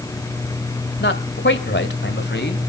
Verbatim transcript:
Not quite right, I'm afraid.